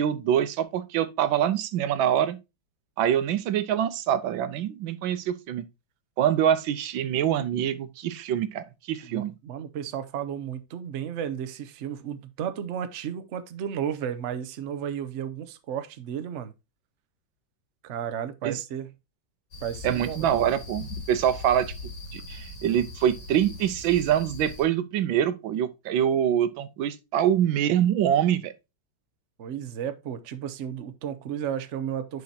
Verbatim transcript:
o dois só porque eu tava lá no cinema na hora. Aí eu nem sabia que ia lançar, tá ligado? Nem, nem conhecia o filme. Quando eu assisti, meu amigo, que filme, cara. Que filme. Mano, o pessoal falou muito bem, velho, desse filme. o- Tanto do antigo quanto do novo, velho. Mas esse novo aí eu vi alguns cortes dele, mano. Caralho, parece Esse ser, parece é ser muito bom. da hora, pô. O pessoal fala, tipo, de- ele foi trinta e seis anos depois do primeiro, pô. E o, e o Tom Cruise tá o mesmo homem, velho. Pois é, pô. Tipo assim, o, do- o Tom Cruise eu acho que é o meu ator